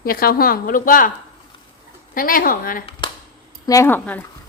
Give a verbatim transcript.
อย่าเข้าห้องมาลูกบ่ทั้งในห้องอ่ะนะในห้องอ่ะนะ